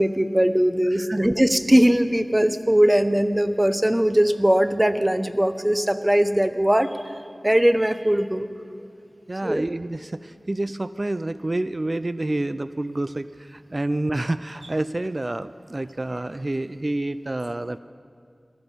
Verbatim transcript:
People do this. They just steal people's food, and then the person who just bought that lunchbox is surprised that what? Where did my food go? Yeah, he, So he just he just surprised like where where did he the food goes like, and I said uh, like uh, he he ate uh, that